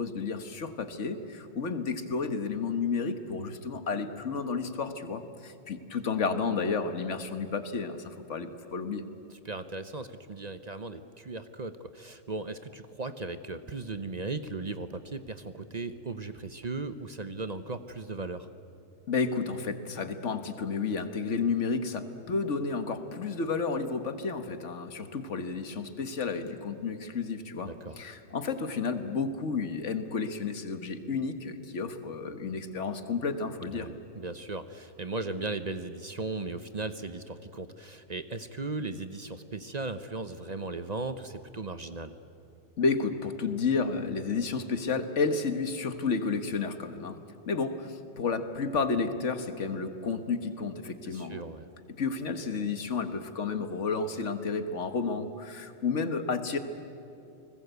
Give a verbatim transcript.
de lire sur papier ou même d'explorer des éléments numériques pour justement aller plus loin dans l'histoire, tu vois? Puis tout en gardant d'ailleurs l'immersion du papier, hein, ça faut pas faut pas l'oublier. Super intéressant ce que tu me dis, hein, carrément des Q R codes, quoi. Bon, est-ce que tu crois qu'avec euh, plus de numérique, le livre papier perd son côté objet précieux ou ça lui donne encore plus de valeur? Bah écoute, en fait, ça dépend un petit peu, mais oui, intégrer le numérique, ça peut donner encore plus de valeur au livre papier, en fait, hein, surtout pour les éditions spéciales avec du contenu exclusif, tu vois. D'accord. En fait, au final, beaucoup ils aiment collectionner ces objets uniques qui offrent euh, une expérience complète, hein, faut le dire. Bien sûr. Et moi, j'aime bien les belles éditions, mais au final, c'est l'histoire qui compte. Et est-ce que les éditions spéciales influencent vraiment les ventes ou c'est plutôt marginal? Mais écoute, pour tout te dire, euh, les éditions spéciales, elles séduisent surtout les collectionneurs quand même, hein. Mais bon, pour la plupart des lecteurs, c'est quand même le contenu qui compte, C'est effectivement. sûr, ouais. Et puis au final, ces éditions, elles peuvent quand même relancer l'intérêt pour un roman, ou même attirer